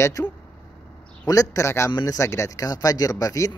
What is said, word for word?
ያችሁ ሁለት ረካ ምን ሰግዳት ከፈጅር በፊት